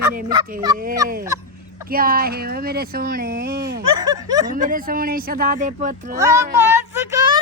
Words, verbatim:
मेरे मिठे क्या है वो मेरे सोने वो मेरे सोने शहजादे पुत्र।